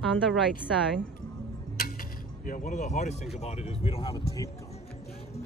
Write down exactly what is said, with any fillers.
on the right side. Yeah, one of the hardest things about it is we don't have a tape gun.